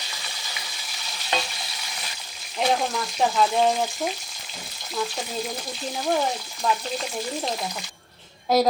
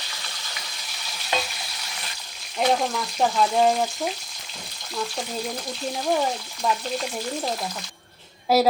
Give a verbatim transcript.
এরকম মাছটা ভাজা হয়ে গেছে, মাছটা ভেজে উঠিয়ে নেবো, বাদ বাকিটা ভেজে নিয়ে দেখাবো। এই